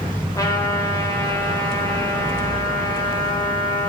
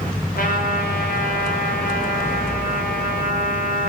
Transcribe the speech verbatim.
(no speech)